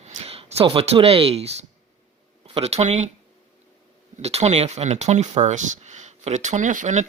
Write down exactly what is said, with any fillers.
So for two days, for the twentieth, the twentieth and the twenty-first, for the twentieth and the